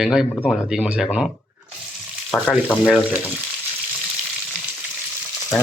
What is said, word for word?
வெங்காயம் மட்டும் கொஞ்சம் அதிகமாக சேர்க்கணும், தக்காளி கம்மியாக தான் சேர்க்கணும்.